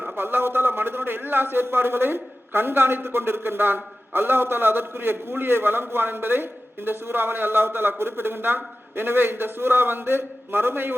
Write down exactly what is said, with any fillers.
அப்ப அல்லாஹ் தஆலா மனிதனுடைய எல்லா செயற்பாடுகளையும் கண்காணித்துக் கொண்டிருக்கின்றான். அல்லாஹ் தஆலா அதற்குரிய கூலியை வழங்குவான் என்பதை இந்த சூறாவிலே அல்லாஹ் தஆலா குறிப்பிடுகின்றான். எனவே இந்த சூறா வந்து மறுமை